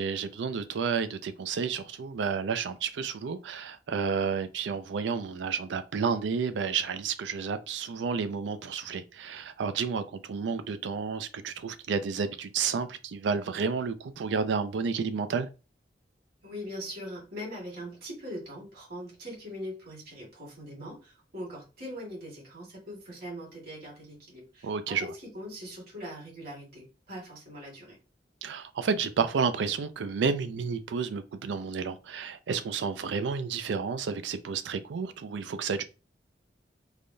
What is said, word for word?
Et j'ai besoin de toi et de tes conseils surtout. Bah, là, je suis un petit peu sous l'eau, heu et puis en voyant mon agenda blindé, bah, je réalise que je zappe souvent les moments pour souffler. Alors dis-moi, quand on manque de temps, est-ce que tu trouves qu'il y a des habitudes simples qui valent vraiment le coup pour garder un bon équilibre mental? Oui, bien sûr, hein. Même avec un petit peu de temps, prendre quelques minutes pour respirer profondément ou encore t'éloigner des écrans, ça peut vraiment t'aider à garder l'équilibre. OK, En je fait, ce vois. qui compte, c'est surtout la régularité, pas forcément la durée. En fait, j'ai parfois l'impression que même une mini pause me coupe dans mon élan. Est-ce qu'on sent vraiment une différence avec ces pauses très courtes ou il faut que ça dure?